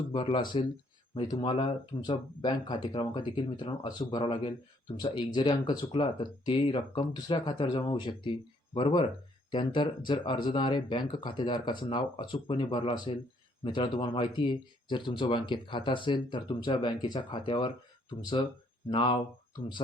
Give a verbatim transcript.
भरला असेल म्हणजे तुम्हाला तुमचा बँक खाते क्रमांक देखील मित्रांनो अचूक भरावा लागेल. तुमचा एक जरी अंक चुकला तर ती रक्कम दुसऱ्या खात्यावर जमा होऊ शकते, बरोबर. त्यानंतर जर अर्जदाराने बँक खातेधारकाचं नाव अचूकपणे भरलं असेल, मित्रांनो तुम्हाला माहिती आहे जर तुमचं बँकेत खातं असेल तर तुमच्या बँकेच्या खात्यावर तुमचं नाव, तुमचा